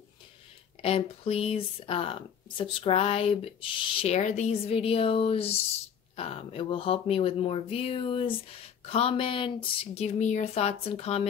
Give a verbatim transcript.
And please um, subscribe, share these videos. Um, it will help me with more views. Comment, give me your thoughts and comments.